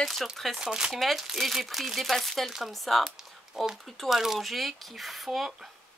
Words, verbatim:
sur treize centimètres et j'ai pris des pastels comme ça, en plutôt allongés, qui font